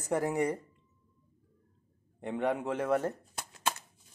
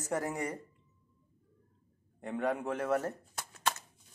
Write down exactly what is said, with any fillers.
करेंगे ये इमरान गोले वाले।